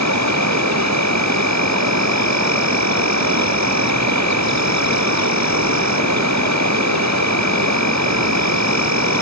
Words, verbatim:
(no speech)